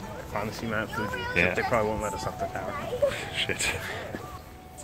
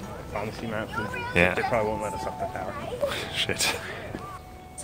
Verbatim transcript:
fantasy match. Yeah. They probably won't let us up the power. Shit.